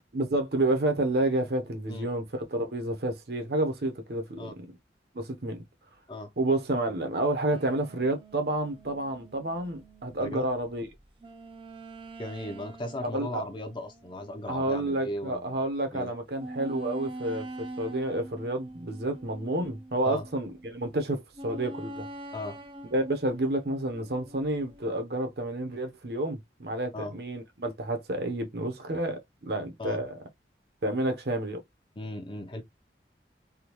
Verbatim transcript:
بالظبط، بيبقى فيها تلاجة، فيها مم. تلفزيون، فيها ترابيزة، فيها سرير، حاجة بسيطة كده في اه. ال- بسيط منه. اه. وبص يا معلم، أول حاجة تعملها في الرياض طبعا طبعا طبعا هتأجر ايوه. عربية. جميل، ما انا كنت هسألك موضوع هقول العربيات ده اصلا، عايز اجر عربيه هقول اعمل ايه لك و... هقول لك على مم. مكان حلو قوي في في السعودية، في الرياض بالذات، مضمون، هو اه. أصلا يعني منتشر في السعودية كلها. اه. ده يا باشا هتجيب لك مثلا نيسان صني، بتأجرها ب تمانين ريال في اليوم، معلها اه. تأمين، عملت حادثة أي بنسخة، لا أنت اه. تأمينك شامل يوم. امم حلو.